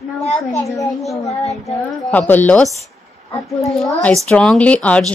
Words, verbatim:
Now concerning our brother Apollos, Apollos, I strongly urge